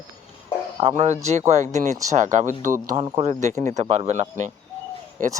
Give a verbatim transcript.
আপনার যে কয়েকদিন ইচ্ছা গাভীর দুধ দহন করে দেখে নিতে পারবেন আপনি। এছাড়া